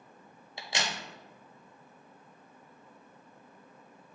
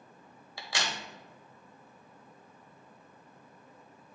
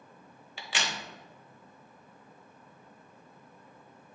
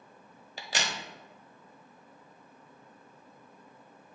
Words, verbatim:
(no speech)